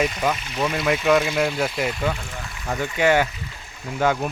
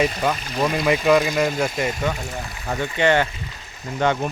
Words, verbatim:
ಆಯಿತು, ಭೂಮಿಲಿ ಮೈಕ್ರೋ ಆರ್ಗನೈಸಮ್ ಜಾಸ್ತಿ ಆಯಿತು. ಅದಕ್ಕೆ ನಿಂದ ಗುಂಪು